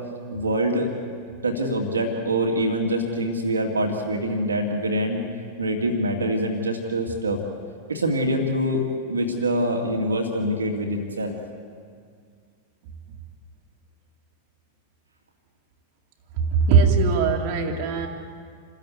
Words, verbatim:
world touches object or even just things we are participating in that grand narrative matter isn't just uh, stuff. It's a medium through which the universe communicates with itself. Yes, you are right. And